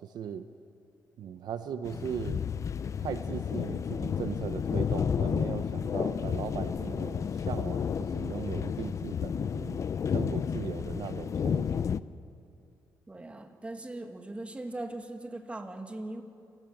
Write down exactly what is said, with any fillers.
就是嗯，他是不是太自私于自己政策的推动，而没有想到呃老百姓向往的是拥有自己的人不自由的那种生活。对啊，但是我觉得现在就是这个大环境